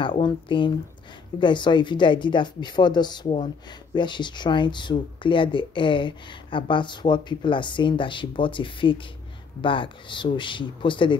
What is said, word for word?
her own thing. You guys saw a video I did that before this one where she's trying to clear the air about what people are saying, that she bought a fake bag. So she posted a